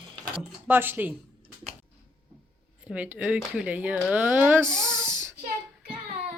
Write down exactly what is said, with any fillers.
Başlayın. Evet, Öykü ile Yağız.